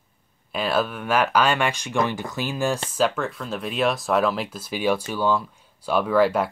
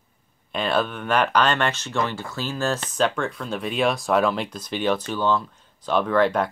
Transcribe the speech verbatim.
And other than that, I'm actually going to clean this separate from the video so I don't make this video too long. So I'll be right back.